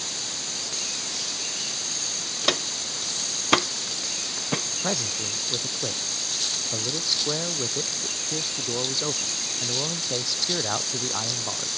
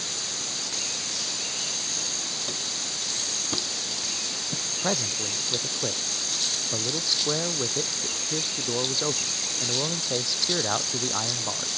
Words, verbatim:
Presently, with a click, the little square wicket that pierced the door was opened, and the woman's face peered out through the iron bars.